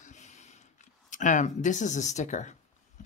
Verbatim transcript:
Um, this is a sticker.